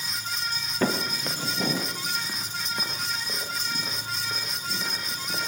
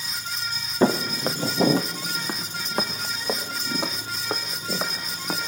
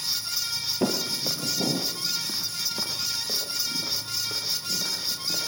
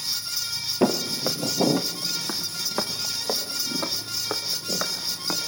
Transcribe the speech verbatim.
(no speech)